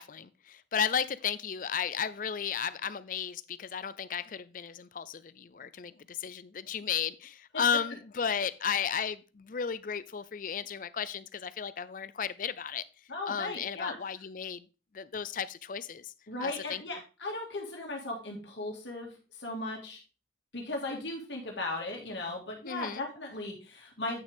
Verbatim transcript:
Fling. But I'd like to thank you. I I really I'm I'm amazed because I don't think I could have been as impulsive if you were to make the decision that you made. Um, but I I'm really grateful for you answering my questions because I feel like I've learned quite a bit about it, Oh, um, right, and about yeah. why you made th those types of choices. Uh, Right, so and thank yeah, you. I don't consider myself impulsive so much because I do think about it, you know, but yeah, Mhm. definitely my